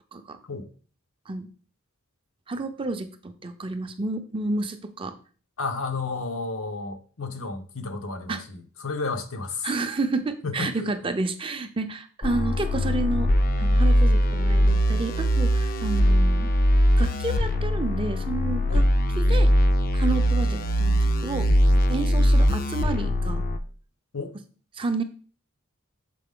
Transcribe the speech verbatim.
とかが、ほう。あの、ハロープロジェクトってわかります？モー、モームスとか。あ、あのーもちろん聞いたこともありますし、それぐらいは知ってます。よかったです。ね、あの結構それの、あのハロープロジェクトの内容だったり、あと、あの楽器をやってるんで、その楽器でハロープロジェクトの曲を演奏する集まりがお、さんねん